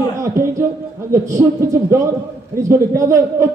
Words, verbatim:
Archangel and the trumpets of God, and he's going to gather up